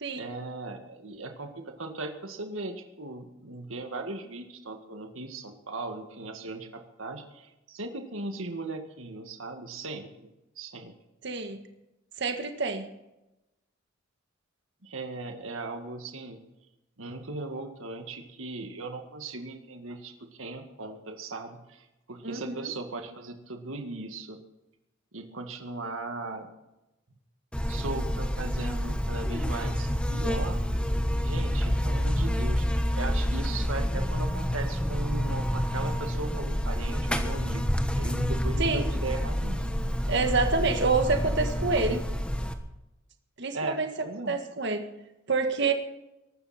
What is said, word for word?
Sim. É, e é complicado. Tanto é que você vê, tipo, vê vários vídeos, tanto no Rio, São Paulo, enfim, essas grandes capitais, sempre tem esses molequinhos, sabe? Sempre, sempre. Sim, sempre tem. É, é algo, assim, muito revoltante que eu não consigo entender, tipo, quem é contra, sabe? Porque se a Uhum. pessoa pode fazer tudo isso e continuar solta, fazendo cada vez mais pior, gente, pelo amor de Deus, eu acho que isso só é até quando acontece com aquela pessoa, um parente, um amigo, e depois de Sim, tudo der errado. exatamente. Ou se acontece com ele. É, Principalmente se pois é. acontece com ele. Porque